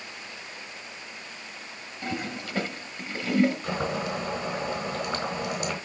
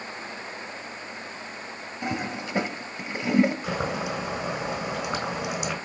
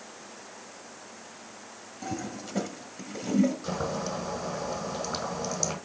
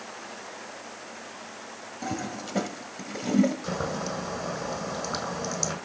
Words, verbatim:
(no speech)